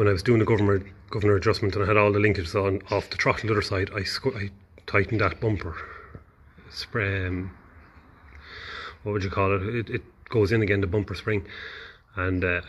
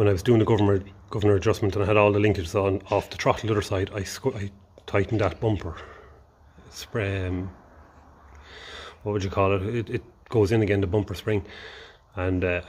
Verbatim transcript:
when I was doing the governor governor adjustment and I had all the linkages on off the throttle the other side, I, I tightened that bumper. Spray, um, what would you call it? It, it goes in again, the bumper spring, and uh,